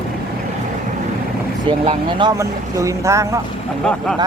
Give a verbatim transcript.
เสียงหลังเนาะมันอยู่ริมทางเนาะ